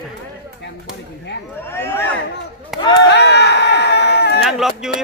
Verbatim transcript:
แกมบอลกินแทนนั่งล็อกอยู่